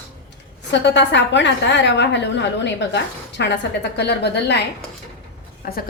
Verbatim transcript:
सतत असा आपण आता रवा हलवून हलवून हे बघा छान असा त्याचा कलर बदलला आहे. असं